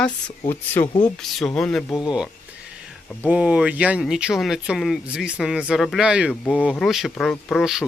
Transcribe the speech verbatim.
От цього б всього не було. Бо я нічого на цьому, звісно, не заробляю, бо гроші прошу